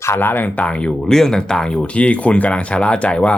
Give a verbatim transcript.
ภาระต่างๆอยู่เรื่องต่างๆอยู่ที่คุณกำลังชะล่าใจว่า